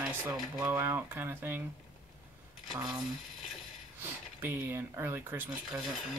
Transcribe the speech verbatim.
nice little blowout kind of thing. Um, be an early Christmas present for me.